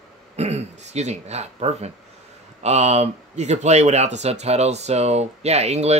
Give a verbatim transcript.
Excuse me. Ah, perfect. Um, you can play without the subtitles. So, yeah, English.